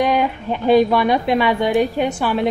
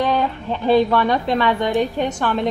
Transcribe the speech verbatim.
حیوانات به مزارعی که شامل